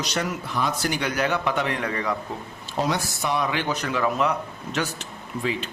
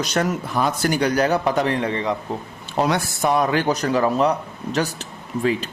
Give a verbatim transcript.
Question हाथ से निकल जाएगा, पता भी नहीं लगेगा आपको, और मैं सारे क्वेश्चन कराऊंगा, जस्ट वेट।